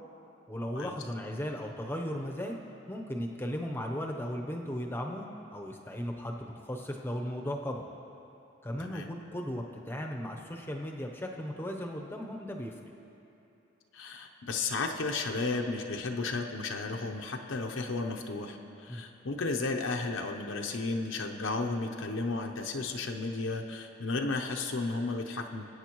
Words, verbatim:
ولو لاحظوا انعزال أو تغير مزاج ممكن يتكلموا مع الولد أو البنت ويدعموه أو يستعينوا بحد متخصص لو الموضوع كبر. كمان وجود قدوة بتتعامل مع السوشيال ميديا بشكل متوازن قدامهم ده بيفرق. بس ساعات كده الشباب مش بيحبوا يشاركوا مشاعرهم حتى لو في حوار مفتوح. ممكن ازاي الأهل أو المدرسين يشجعوهم يتكلموا عن تأثير السوشيال ميديا من غير ما يحسوا إن هما بيتحكموا؟